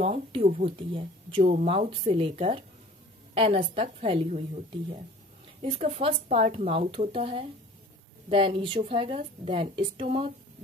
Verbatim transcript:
Long tube होती है जो माउथ से लेकर एनस तक फैली हुई होती है। इसका फर्स्ट पार्ट माउथ होता है, देन ईसोफेगस, देन स्टोमक,